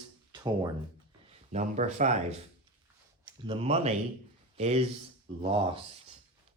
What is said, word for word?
torn. Number five, the money is lost.